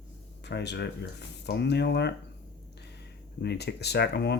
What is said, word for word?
prise it out with your thumbnail there. And then you take the second one